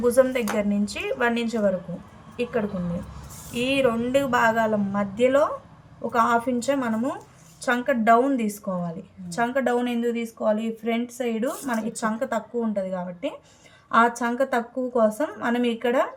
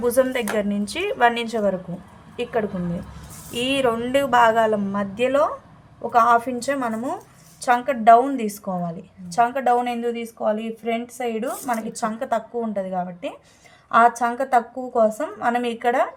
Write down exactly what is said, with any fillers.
భుజం దగ్గర నుంచి వన్ ఇంచ్ వరకు ఇక్కడికి ఉంది. ఈ రెండు భాగాల మధ్యలో ఒక హాఫ్ ఇంచ్ మనము చంక డౌన్ తీసుకోవాలి. చంక డౌన్ ఎందుకు తీసుకోవాలి? ఫ్రంట్ సైడు మనకి చంక తక్కువ ఉంటుంది కాబట్టి ఆ చంక తక్కువ కోసం మనం ఇక్కడ